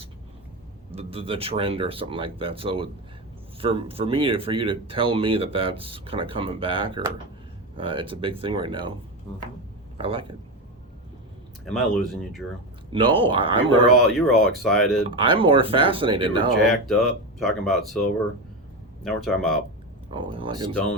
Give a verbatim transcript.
the, the, the trend or something like that. So for for me, for you to tell me that that's kind of coming back, or uh, it's a big thing right now, mm-hmm. I like it. Am I losing you, Drew? No, I, I'm you were more, all you were all excited. I'm more fascinated you, you were now. Jacked up, talking about silver. Now we're talking about oh, I like stone